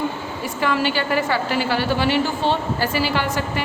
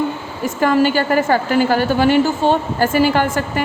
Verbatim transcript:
इसका हमने क्या करें फैक्टर निकाले तो वन इंटू फोर ऐसे निकाल सकते हैं।